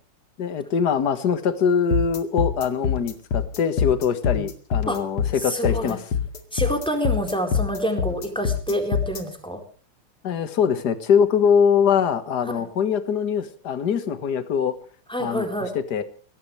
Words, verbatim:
で、えっと、今はまあそのふたつをあの主に使って仕事をしたりあのあ、生活したりしてます。仕事にもじゃあその言語を活かしてやってるんですか？えーそうですね、中国語はあのはい。翻訳のニュース、あのニュースの翻訳をはいあのはいはい。してて、